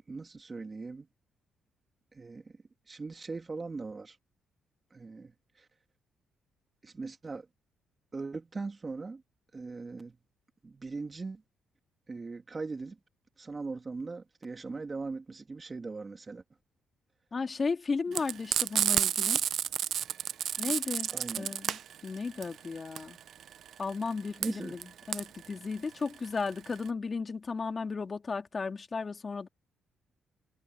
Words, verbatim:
nasıl söyleyeyim? Ee, Şimdi şey falan da var. Ee, işte mesela öldükten sonra e, bilincin e, kaydedilip sanal ortamda işte yaşamaya devam etmesi gibi şey de var mesela. Ha şey film vardı işte bununla ilgili. Neydi? Aynen. Ee, neydi adı ya? Alman bir Neyse. filmdi. Evet bir diziydi. Çok güzeldi. Kadının bilincini tamamen bir robota aktarmışlar ve sonra